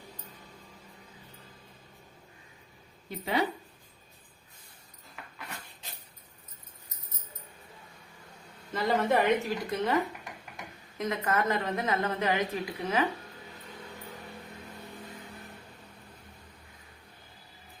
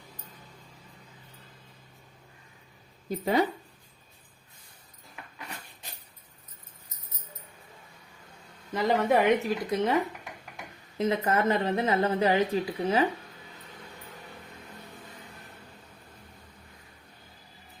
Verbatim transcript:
இப்போ நல்லா வந்து அழுத்தி விட்டுக்குங்க. இந்த கார்னர் வந்து நல்லா வந்து அழுத்தி விட்டுக்குங்க.